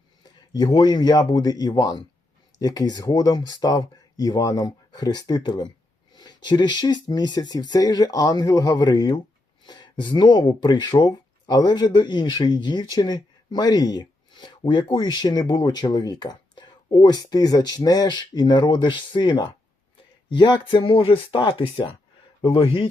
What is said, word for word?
Його ім'я буде Іван, який згодом став Іваном Хрестителем. Через шість місяців цей же ангел Гавриїл знову прийшов, але вже до іншої дівчини Марії, у якої ще не було чоловіка. «Ось ти зачнеш і народиш сина». Як це може статися? Логічно.